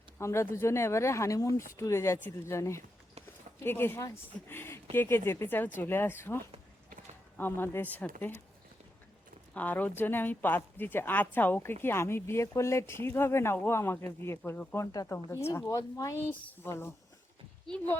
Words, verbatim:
আমরা দুজনে এবারে হানিমুন ট্যুরে যাচ্ছি দুজনে। কে কে কে কে যেতে চাও চলে আসো আমাদের সাথে। আর ওর জন্য আমি পাত্রী চাই। আচ্ছা ওকে কি আমি বিয়ে করলে ঠিক হবে না ও আমাকে বিয়ে করবে, কোনটা তোমরা চাও? বদমাইশ বলো। কি